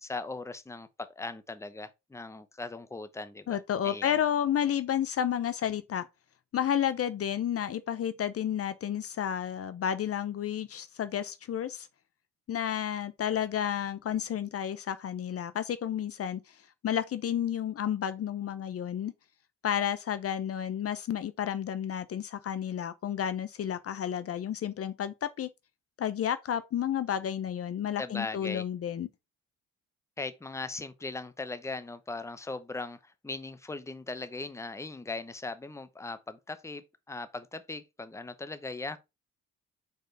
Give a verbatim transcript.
Sa oras ng pag-aano talaga, ng kalungkutan, 'di ba? Totoo, Ayan. pero maliban sa mga salita, mahalaga din na ipakita din natin sa body language, sa gestures, na talagang concern tayo sa kanila. Kasi kung minsan malaki din yung ambag nung mga yun, para sa gano'n mas maiparamdam natin sa kanila kung gaano sila kahalaga. Yung simpleng pagtapik, pagyakap, mga bagay na yun malaking Sabagay. tulong din. Kahit mga simple lang talaga 'no, parang sobrang meaningful din talaga yun, ah, ayun gaya ng sabi mo, ah, pagtakip, ah, pagtapik, 'pag ano talaga yak